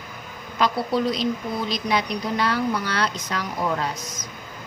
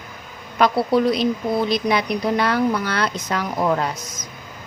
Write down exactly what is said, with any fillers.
Pakukuluin po ulit natin to ng mga isang oras.